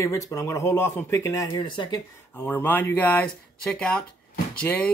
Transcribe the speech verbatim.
favorites, but I'm going to hold off on picking that here in a second. I want to remind you guys, check out J